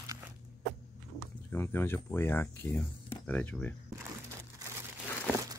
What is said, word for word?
Acho que não tem onde apoiar aqui, ó. Peraí, deixa eu ver.